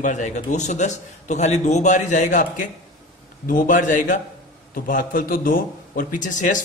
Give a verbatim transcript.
बार जाएगा दो सौ दस, तो खाली दो बार ही जाएगा आपके, दो बार जाएगा तो भागफल तो दो और पीछे शेष